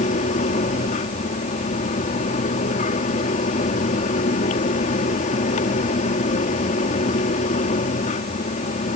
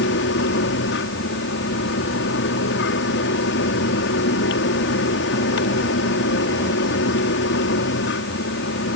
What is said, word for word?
(no speech)